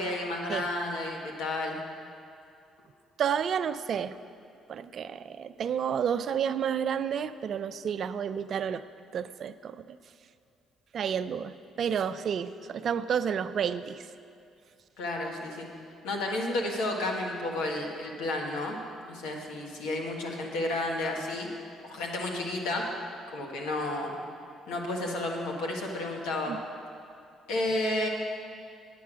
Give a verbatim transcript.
hay más sí. grande y tal. Todavía no sé, porque tengo dos amigas más grandes, pero no sé si las voy a invitar o no. Entonces, como que está ahí en duda. Pero sí, estamos todos en los veintis. Claro, sí, sí. No, también siento que eso cambia un poco el, el plan, ¿no? O sea, si, si hay mucha gente grande así, o gente muy chiquita, como que no, no puedes hacer lo mismo. Por eso preguntaba. Eh...